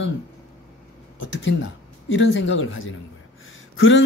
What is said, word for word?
어떻겠나 이런 생각을 가지는 거예요. 그런